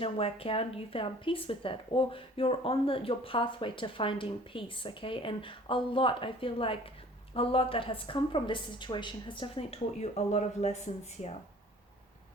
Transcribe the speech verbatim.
didn't work out, you found peace with it, or you're on the your pathway to finding peace, okay? And a lot, I feel like a lot that has come from this situation has definitely taught you a lot of lessons here.